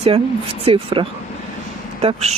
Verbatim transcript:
в цифрах. Так що